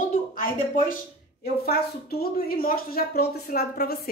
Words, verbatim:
Aí depois eu faço tudo e mostro já pronto esse lado pra você.